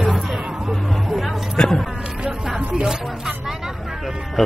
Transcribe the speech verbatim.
สามสี่คนทำได้นะคะ